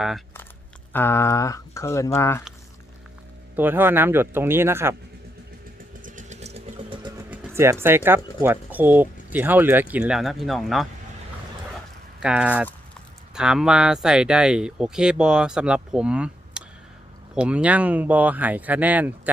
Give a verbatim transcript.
อ่าเขาเอิ้นว่าตัวท่อน้ำหยดตรงนี้นะครับเสียบใส่กับขวดโคกที่เฮาเหลือกินแล้วนะพี่น้องเนาะกาถามว่าใส่ได้โอเคบอสำหรับผมผมยังบอให้คะแนน